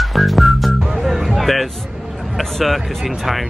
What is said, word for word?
There's a circus in town